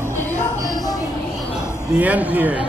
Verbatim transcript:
The end period.